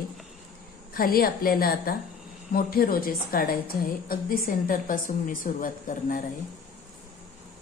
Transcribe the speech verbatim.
खाली आपल्याला आता मोठे रोजेस काढायचे आहे. अगदी सेंटर पासून मी सुरुवात करणार आहे.